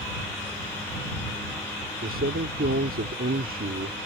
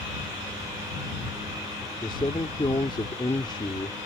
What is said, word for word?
The seven films of any shoe